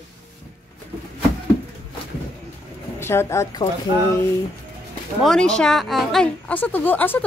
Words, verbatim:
Shout out Koke. Morning siya. Ay, asa to go? Asa to?